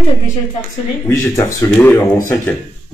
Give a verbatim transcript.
Tu as déjà été harcelé? Oui, j'étais harcelé en cinquième.